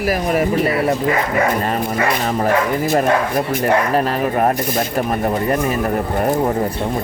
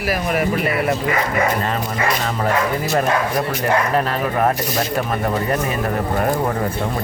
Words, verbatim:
நான் வந்து நாமளை நீ வர பிள்ளைகள் நாங்கள் ஒரு ஆட்டுக்கு பர்த்தம் வந்தபடியாக நீ இந்த ஒரு வருஷம்